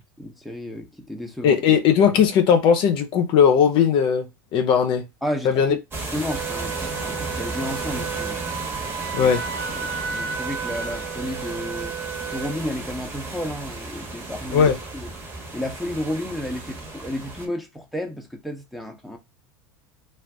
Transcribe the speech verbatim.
C'est une série euh, qui était Et, décevante. et, et toi, qu'est-ce que t'en pensais du couple Robin euh, et Barney? Ah, j'ai T'as bien trouvé. aimé? Non, non, enfin, je trouve qu'ils allaient bien ensemble, justement. Ouais. J'ai trouvé que la, la folie de, de Robin, elle est quand même un peu folle, hein, et de Barney Ouais. aussi. Et la folie de Robin, elle était trop, elle était too much pour Ted, parce que Ted, c'était un, un